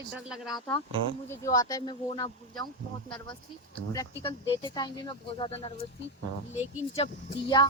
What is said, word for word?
डर लग रहा था कि मुझे जो आता है मैं वो ना भूल जाऊं, बहुत नर्वस थी। प्रैक्टिकल देते टाइम भी मैं बहुत ज्यादा नर्वस थी, लेकिन जब दिया